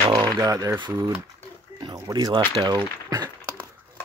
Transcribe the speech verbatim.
all got their food. Nobody's left out.